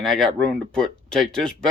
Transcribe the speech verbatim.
And I got room to put, take this back.